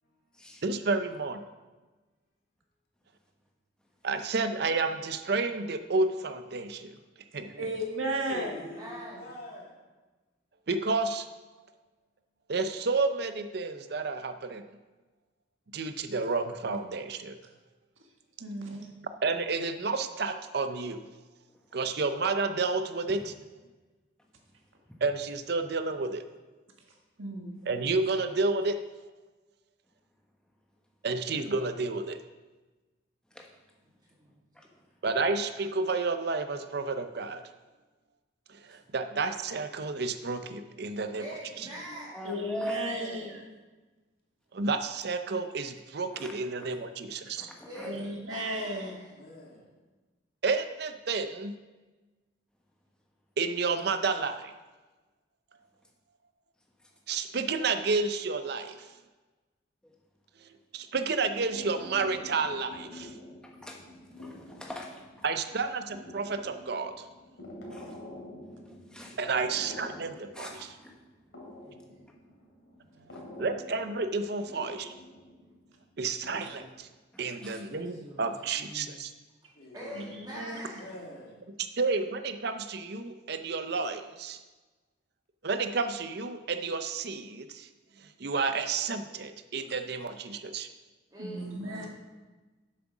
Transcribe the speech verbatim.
This very morning, I said I am destroying the old foundation. Amen. Because there's so many things that are happening due to the wrong foundation. Mm. And it did not start on you because your mother dealt with it and she's still dealing with it. Mm. And you're going to deal with it and she's going to deal with it. But I speak over your life as a prophet of God that that circle is broken in the name of Jesus. Amen. That circle is broken in the name of Jesus. Amen. Anything in your motherline speaking against your life, speaking against your marital life, I stand as a prophet of God and I silence the voice. Let every evil voice be silent in the name of Jesus. Today, when it comes to you and your loins, when it comes to you and your seed, you are accepted in the name of Jesus. Amen.